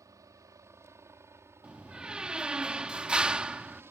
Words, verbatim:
(no speech)